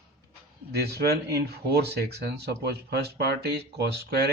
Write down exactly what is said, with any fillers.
this one in four sections. Suppose first part is cos square